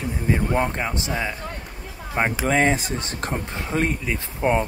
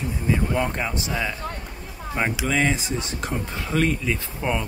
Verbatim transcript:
And then walk outside. My glasses completely fogged.